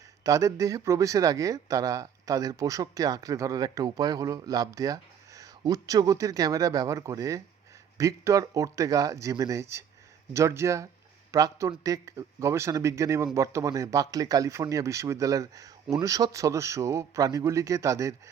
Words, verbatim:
তাদের দেহে প্রবেশের আগে তারা তাদের পোষককে আঁকড়ে ধরার একটা উপায় হলো লাফ দেয়া। উচ্চ গতির ক্যামেরা ব্যবহার করে ভিক্টর ওর্তেগা জিমেনেজ, জর্জিয়া প্রাক্তন টেক গবেষণা বিজ্ঞানী এবং বর্তমানে বার্কলে ক্যালিফোর্নিয়া বিশ্ববিদ্যালয়ের অনুষদ সদস্য প্রাণীগুলিকে তাদের